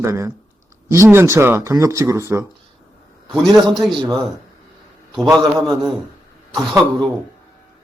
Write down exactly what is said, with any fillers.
다면 이십 년 차 경력직으로서 본인의 선택이지만 도박을 하면은 도박으로